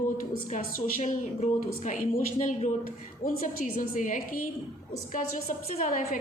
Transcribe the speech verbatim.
growth, उसका social growth, उसका emotional growth, उन सब चीज़ों से है कि उसका जो सबसे ज़्यादा इफेक्ट